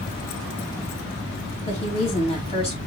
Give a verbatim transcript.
But he reasoned that first